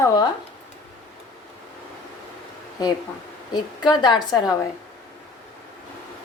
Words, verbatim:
हवं हे पहा, इतकं दाटसर हवं आहे.